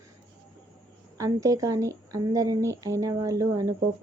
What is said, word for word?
అంతేకాని అందరినీ అయినవాళ్ళు అనుకోకు.